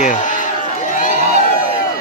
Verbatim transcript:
Yeah.